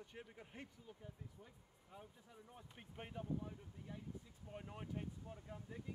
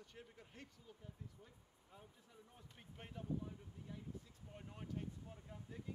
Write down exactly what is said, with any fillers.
We've got heaps to look at this week. Uh, we've just had a nice big B double load of the eighty-six by nineteen spotter gun decking.